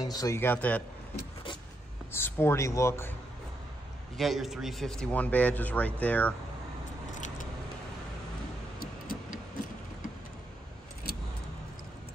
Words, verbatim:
So you got that sporty look. You got your three fifty-one badges right there.